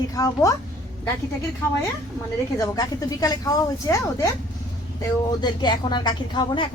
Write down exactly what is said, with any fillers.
খাওয়াবো, গাখি টাকির খাওয়াইয়া মানে রেখে যাবো। গাখি তো বিকালে খাওয়া হয়েছে ওদের, তো ওদেরকে এখন আর গাখির খাওয়াবো না।